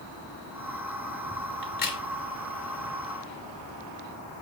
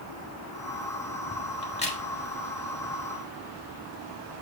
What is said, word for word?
(no speech)